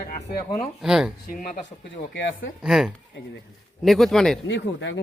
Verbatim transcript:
আছে এখনো। হ্যাঁ, সিং মাথা সবকিছু ওকে আছে। হ্যাঁ, এই যে দেখেন নিখুঁত মানের, নিখুঁত একদম।